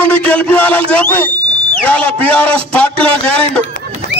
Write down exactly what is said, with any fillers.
గెలిపియాలని చెప్పి ఇవాళ బీఆర్ఎస్ పార్టీలో చేరిండు.